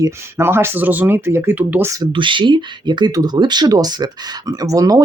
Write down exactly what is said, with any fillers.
намагаєшся зрозуміти, який тут досвід душі, який тут глибший досвід, воно